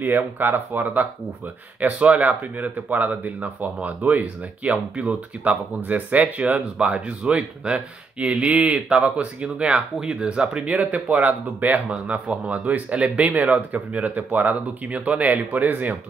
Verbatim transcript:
ele é um cara fora da curva. É só olhar a primeira temporada dele na Fórmula dois, né, que é um piloto que estava com dezessete anos barra dezoito, né, e ele estava conseguindo ganhar corridas. A primeira temporada do Berman na Fórmula dois, ela é bem melhor do que a primeira temporada do Kimi Antonelli, por exemplo.